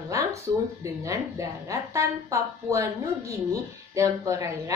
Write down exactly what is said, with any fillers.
langsung dengan daratan Papua Nugini dan perairan